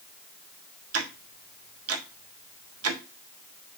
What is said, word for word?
(no speech)